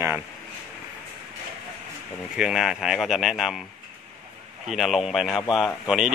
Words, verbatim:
งานเป็นเครื่องหน้าใช้ก็จะแนะนำพี่ณรงค์ไปนะครับว่าตัวนี้